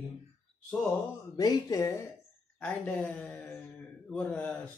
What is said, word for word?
So weight and uh, your uh,